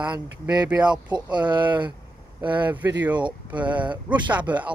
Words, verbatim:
and maybe I'll put a, a video up. Uh, Russ Abbott. I'll